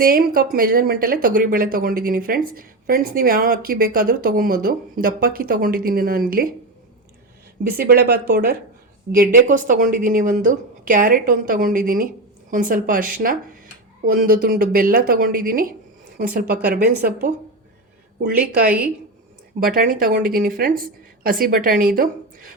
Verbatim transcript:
Same cup ಮೆಜರ್ಮೆಂಟಲ್ಲೇ ತೊಗರಿಬೇಳೆ ತೊಗೊಂಡಿದ್ದೀನಿ friends friends ನೀವು ಯಾವ ಅಕ್ಕಿ ಬೇಕಾದರೂ ತೊಗೊಬೋದು. ದಪ್ಪ ಅಕ್ಕಿ ತೊಗೊಂಡಿದ್ದೀನಿ ನಾನಿಲ್ಲಿ. ಬಿಸಿಬೇಳೆಬಾತ್ ಪೌಡರ್, ಗೆಡ್ಡೆಕೋಸು ತೊಗೊಂಡಿದ್ದೀನಿ, ಒಂದು ಕ್ಯಾರೆಟ್ ಒಂದು ತೊಗೊಂಡಿದ್ದೀನಿ, ಒಂದು ಸ್ವಲ್ಪ ಅರಿಶಿನ, ಒಂದು ತುಂಡು ಬೆಲ್ಲ ತೊಗೊಂಡಿದ್ದೀನಿ, ಒಂದು ಸ್ವಲ್ಪ ಕರ್ಬೇವಿನ ಸೊಪ್ಪು, ಹುಳ್ಳಿಕಾಯಿ, ಬಟಾಣಿ ತೊಗೊಂಡಿದ್ದೀನಿ ಫ್ರೆಂಡ್ಸ್, ಹಸಿ ಬಟಾಣಿ ಇದು.